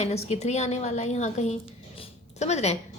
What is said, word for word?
Minus के three आने वाला है यहाँ कहीं, समझ रहे हैं।